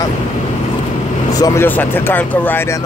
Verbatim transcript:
Some just a take a ride and